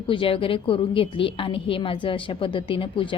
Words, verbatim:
पूजा वगैरे करून घेतली आणि हे माझं अशा पद्धतीने पूजा